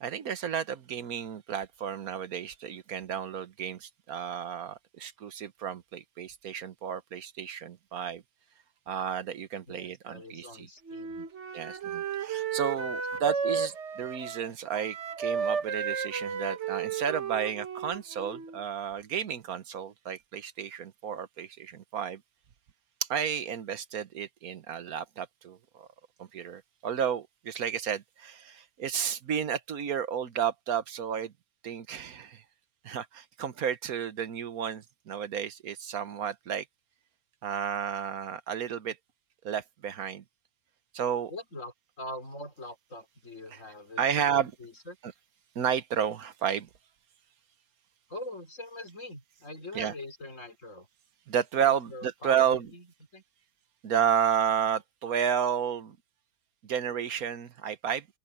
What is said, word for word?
I think there's a lot of gaming platform nowadays that you can download games uh, exclusive from play, PlayStation four, PlayStation five, uh, that you can play Yes, it on that is on P C. Steam. Yes. Mhm. So that is the reasons I came up with the decisions that uh, instead of buying a console, uh, gaming console like PlayStation four or PlayStation five, I invested it in a laptop to uh, computer. Although, just like I said, it's been a two-year-old laptop, so I think compared to the new ones nowadays, it's somewhat like uh, a little bit left behind. So What lap, um, what laptop do you have? I Is it have Acer? Nitro five, Oh, same as me. I do yeah, have Acer Nitro. the twelve, Nitro the twelve, five eighty, I think. the twelve generation i five.